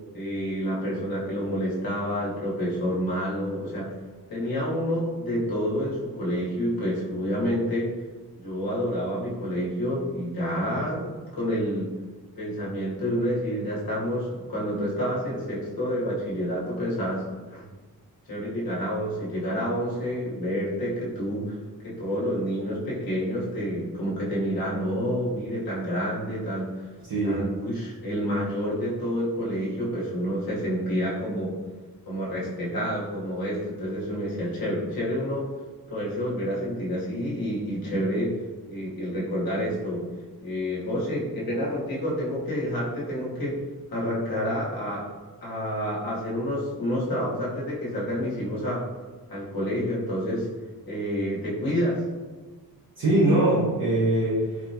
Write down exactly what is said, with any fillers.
eh, la persona que lo molestaba, el profesor malo, o sea, tenía uno de todo en su colegio y pues obviamente yo adoraba mi colegio y ya con el pensamiento de uno decir, ya estamos, cuando tú estabas en sexto de bachillerato pensabas, chévere llegar a once, llegar a once, verte que tú, que todos los niños pequeños te, como que te miran, no, mire, tan grande, tan, Sí, tan, uish, el mayor de todo el colegio, pues uno se sentía como, como respetado, como esto, entonces uno decía, chévere, chévere uno poderse volver a sentir así y, y chévere eh, el recordar esto. Eh, José, qué pena contigo, tengo que dejarte, tengo que arrancar a, a, a hacer unos, unos trabajos antes de que salgan mis hijos a, al colegio, entonces eh, te cuidas. sí, no. eh,